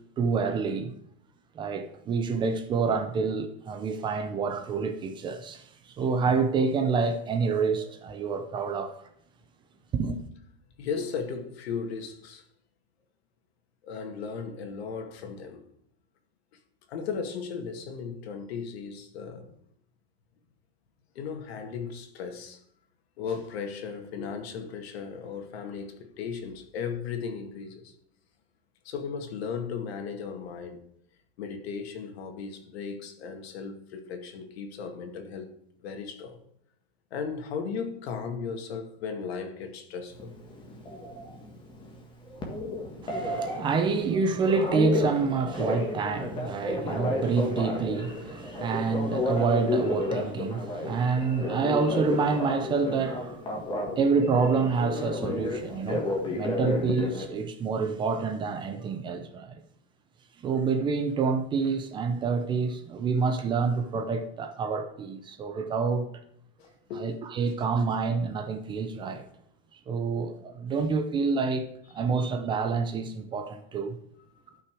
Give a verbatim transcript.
too early. Like we should explore until uh, we find what truly fits us. So have you taken like any risks uh, you are proud of? Yes, I took few risks and learned a lot from them. Another essential lesson in twenties is the you know handling stress, work pressure, financial pressure, or family expectations. Everything increases. So we must learn to manage our mind. Meditation, hobbies, breaks, and self-reflection keeps our mental health very strong. And how do you calm yourself when life gets stressful? I usually take some uh, quiet time, like you know, breathe deeply and avoid overthinking. And I also remind myself that every problem has a solution. You know, mental peace it's more important than anything else, right? So between twenties and thirties, we must learn to protect our peace. So without a, a calm mind, nothing feels right. So don't you feel like emotional balance is important too?